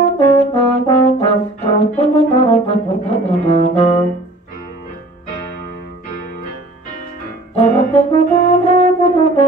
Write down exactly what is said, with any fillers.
(no speech)